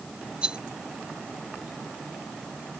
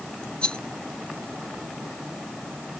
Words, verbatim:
(no speech)